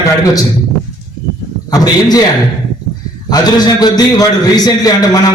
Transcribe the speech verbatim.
కాడికి వచ్చింది. అప్పుడు ఏం చేయాలి? అదృష్టం కొద్దీ వాడు రీసెంట్లీ అంటే మన